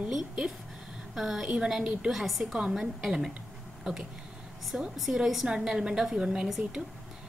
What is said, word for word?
only if uh, E one and E two has a common element. Okay, so zero is not an element of E one minus E two.